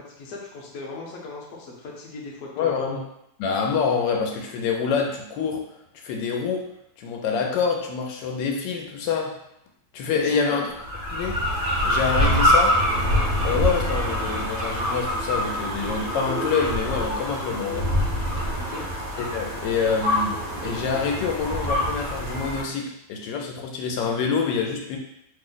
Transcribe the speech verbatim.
Et ça, tu considères vraiment ça comme un sport? Ça te fatiguait des fois de Ouais, courir? vraiment. Bah, à mort en vrai, parce que tu fais des roulades, tu cours, tu fais des roues, tu montes à la corde, tu marches sur des fils, tout ça. Tu fais. Et il y avait un truc particulier, j'ai arrêté ça. Euh, ouais, parce qu'on est dans un gymnase, tout ça, donc des gens du parentèle, mais ouais, comme un peu, en vrai. Et, Et, euh, et j'ai arrêté au moment où j'apprenais à faire du monocycle. Et je te jure, c'est trop stylé. C'est un vélo, mais il y a juste une